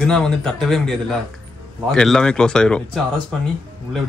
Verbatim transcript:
இதுனா வந்து தட்டவே முடியாதுல்ல, எல்லாமே க்ளோஸ் ஆயிரும். வெச்சு அரெஸ்ட் பண்ணி உள்ள